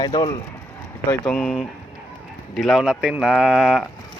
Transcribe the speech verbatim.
Idol, ito itong dilaw natin na